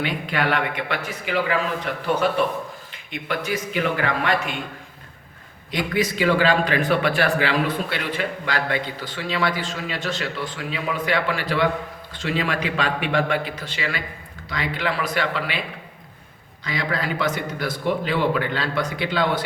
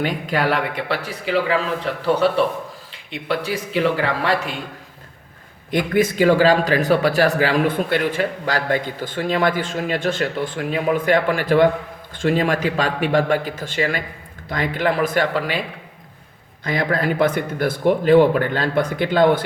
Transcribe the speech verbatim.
ને ખ્યાલ આવે કે પચીસ કિલોગ્રામનો જથ્થો હતો એ પચીસ કિલોગ્રામમાંથી એકવીસ કિલોગ્રામ ત્રણસો પચાસ ગ્રામનું શું કર્યું છે બાદબાકી. તો શૂન્યમાંથી શૂન્ય જશે તો શૂન્ય મળશે આપણને જવાબ. શૂન્યમાંથી પાંચની બાદબાકી થશે નહીં તો અહીં કેટલા મળશે આપણને? અહીં આપણે આની પાસેથી દસકો લેવો પડે એટલે આની પાસે કેટલા આવશે?